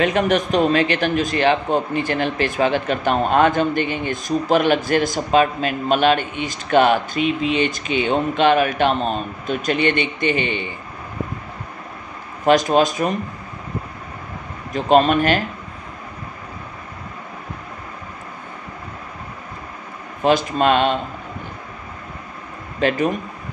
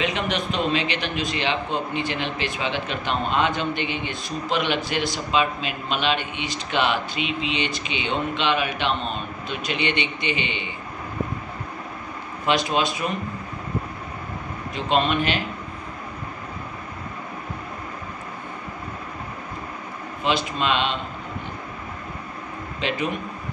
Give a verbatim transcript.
Welcome दोस्तों, मैं केतन जोशी आपको अपनी चैनल पे स्वागत करता हूं। आज हम देखेंगे super luxurious apartment Malad east का थ्री बी एच के ओमकार अल्टामोंट। तो चलिए देखते हैं। फर्स्ट वॉशरूम जो कॉमन है, फर्स्ट बेडरूम,